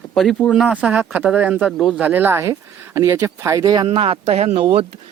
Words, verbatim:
परिपूर्ण असा हा खताचा यांचा डोस झालेला आहे आणि याचे फायदे यांना आता ह्या नव्वद